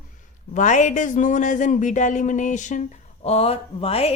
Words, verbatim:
Why it is known as an beta elimination, or why